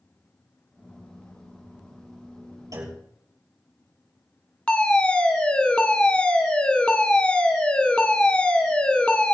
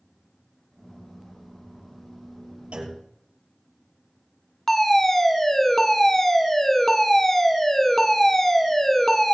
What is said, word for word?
(no speech)